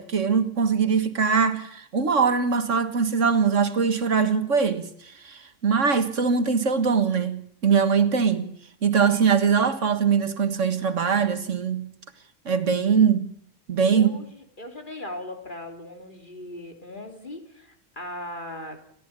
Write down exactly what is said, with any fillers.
porque eu não conseguiria ficar uma hora numa sala com esses alunos. Eu acho que eu ia chorar junto com eles. Mas todo mundo tem seu dom, né? E minha mãe tem. Então, assim, às vezes ela fala também das condições de trabalho, assim, é bem, Eu, bem. eu já dei aula para alunos de onze a